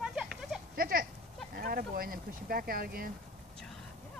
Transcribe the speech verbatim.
Catch it, catch it. Catch it. Attaboy, and then push it back out again.